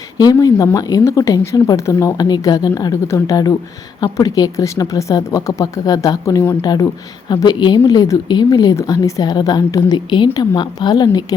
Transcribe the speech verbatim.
ఏమైందమ్మా, ఎందుకు టెన్షన్ పడుతున్నావు అని గగన్ అడుగుతుంటాడు. అప్పటికే కృష్ణప్రసాద్ ఒక పక్కగా దాక్కుని ఉంటాడు. అబ్బే ఏమి లేదు ఏమీ లేదు అని శారద అంటుంది. ఏంటమ్మా పాలన్నీ